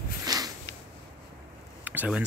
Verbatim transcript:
So in